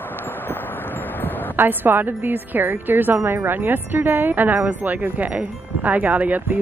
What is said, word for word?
I spotted these characters on my run yesterday and I was like, okay, I gotta get these